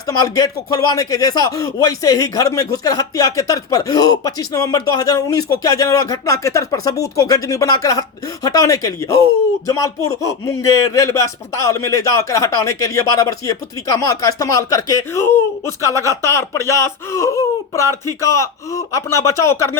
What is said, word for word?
इस्तेमाल गेट को खुलवाने के जैसा, वैसे ही घर में घुसकर हत्या के तर्ज पर पच्चीस नवंबर दो हज़ार उन्नीस को किया जाने वाला घटना के तर्ज पर सबूत को गजनी बनाकर हटाने के लिए जमालपुर मुंगेर रेलवे अस्पताल में ले जाकर हटाने के लिए बारह वर्षीय पुत्री का मां का इस्तेमाल करके उसका लगातार प्रयास प्रार्थी का अपना बचाव करने